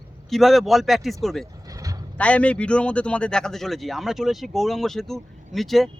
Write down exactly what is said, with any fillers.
কিভাবে বল প্র্যাকটিস করবে, তাই আমি এই ভিডিওর মধ্যে তোমাদের দেখাতে চলেছি। আমরা চলে এসেছি গৌরাঙ্গ সেতু নিচে।